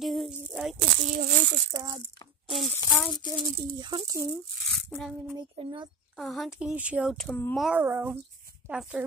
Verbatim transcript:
do like this video and subscribe. And I'm going to be hunting, and I'm going to make another uh, hunting show tomorrow after